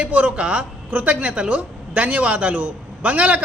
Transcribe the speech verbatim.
పూర్వక కృతజ్ఞతలు, ధన్యవాదాలు. బంగాళాఖాతం